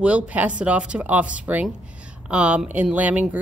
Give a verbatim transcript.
We'll pass it off to offspring um, in lambing groups.